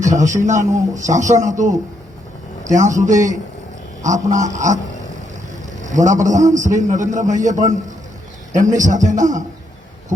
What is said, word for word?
હસીનાનું શાસન હતું ત્યાં સુધી આપના આ વડાપ્રધાન શ્રી નરેન્દ્રભાઈએ પણ એમની સાથેના